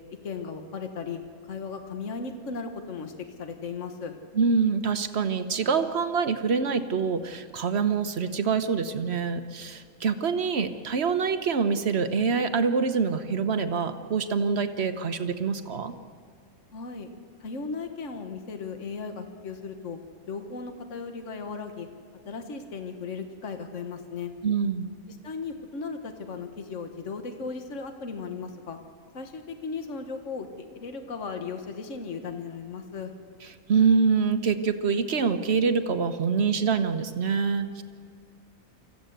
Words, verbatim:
意見が分かれたり、会話が噛み合いにくくなることも指摘されています。うん、確かに違う考えに触れないと会話もすれ違いそうですよね。逆に多様な意見を見せる エーアイ アイアルゴリズムが広まれば、こうした問題って解消できますか？はい、多様な意見を見せる エーアイ が普及すると、情報の偏りが和らぎ、新しい視点に触れる機会が増えますね。うん。実際に異なる立場の記事を自動で表示するアプリもありますが、最終的にその情報を受け入れるかは利用者自身に委ねられます。うーん、結局意見を受け入れるかは本人次第なんですね。